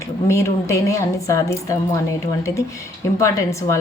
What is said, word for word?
మీరు ఉంటేనే అన్ని సాధిస్తాము అనేటువంటిది ఇంపార్టెన్స్ వాళ్ళ